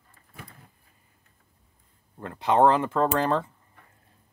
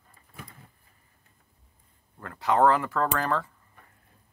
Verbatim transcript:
We're going to power on the programmer.